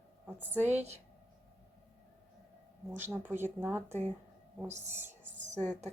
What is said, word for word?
оцей можна поєднати ось з таким.